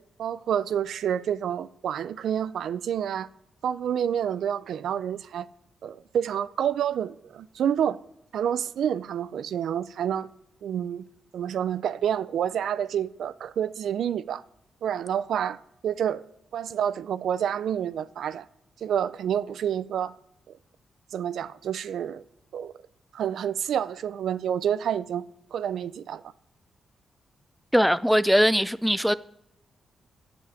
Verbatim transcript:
包括就是这种环科研环境啊，方方面面的都要给到人才呃非常高标准的尊重，才能吸引他们回去，然后才能嗯怎么说呢，改变国家的这个科技力吧。不然的话，其实这关系到整个国家命运的发展，这个肯定不是一个怎么讲，就是很很次要的社会问题。我觉得它已经迫在眉睫了。对，我觉得你说你说